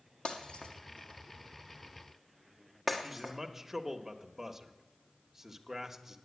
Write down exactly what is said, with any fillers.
He's in much trouble about the buzzard, says grass